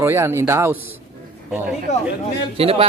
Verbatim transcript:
Royan in the house. Oh. Sino pa?